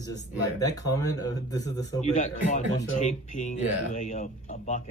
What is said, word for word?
Just like yeah. that comment of this is the soap. You got caught on tape peeing yeah. into a, a bucket.